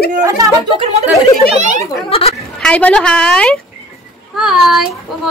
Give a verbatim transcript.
High বলো, high high.